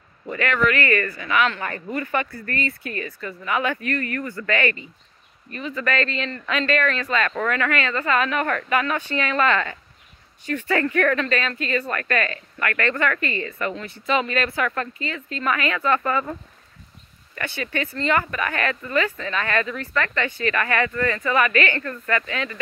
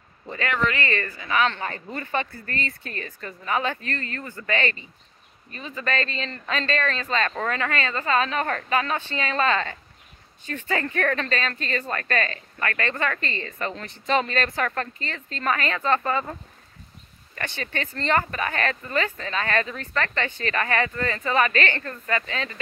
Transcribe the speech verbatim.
whatever it is. And I'm like, who the fuck is these kids? Because when I left you, you was a baby. You was a baby in, in Darian's lap or in her hands. That's how I know her. I know she ain't lied. She was taking care of them damn kids like that. Like they was her kids. So when she told me they was her fucking kids, keep my hands off of them. That shit pissed me off, but I had to listen. I had to respect that shit. I had to until I didn't, because at the end of the day,